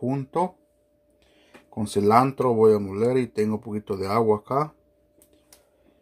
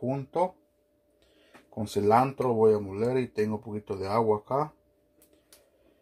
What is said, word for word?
punto. Con cilantro voy a moler y tengo un poquito de agua acá.